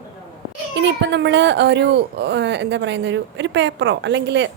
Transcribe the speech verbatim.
ഇനിയിപ്പം നമ്മൾ ഒരു എന്താ പറയുന്ന ഒരു ഒരു പേപ്പറോ അല്ലെങ്കിൽ